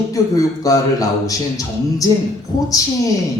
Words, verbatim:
기독교 교육과를 나오신 정진 코칭